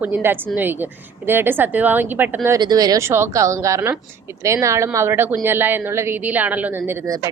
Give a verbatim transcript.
കുഞ്ഞിൻ്റെ അച്ഛൻ ചോദിക്കും. ഇത് കേട്ട് സത്യഭാമയ്ക്ക് പെട്ടെന്ന് ഒരു ഇത് വരും, ഷോക്കാവും. കാരണം ഇത്രയും നാളും അവരുടെ കുഞ്ഞല്ല എന്നുള്ള രീതിയിലാണല്ലോ നിന്നിരുന്നത്.